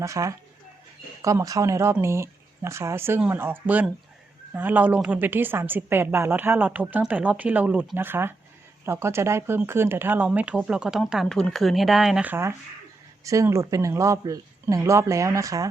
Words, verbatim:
นะคะก็มาเข้าในรอบนี้นะคะซึ่งมันออกเบิ้ลนะเราลงทุนไปที่สามสิบแปดบาทแล้วถ้าเราทบตั้งแต่รอบที่เราหลุดนะคะเราก็จะได้เพิ่มขึ้นแต่ถ้าเราไม่ทบเราก็ต้องตามทุนคืนให้ได้นะคะซึ่งหลุดเป็นหนึ่งรอบหนึ่งรอบแล้วนะคะ